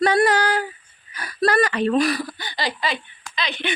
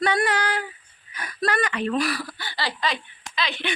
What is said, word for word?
Mama! Mama! Ay, ay, ay, ay!